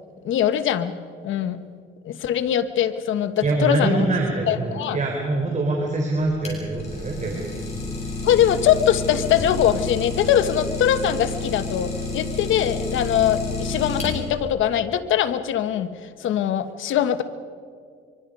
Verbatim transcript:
によるじゃん。うん。それによって、その、だっていや、もう寅さんが何もないですよ。いや、もう本当お任せしますって言われてどうする先生に。これでもちょっとした下情報は欲しいね。例えばその寅さんが好きだと言ってで、あの柴又に行ったことがないだったらもちろんその柴又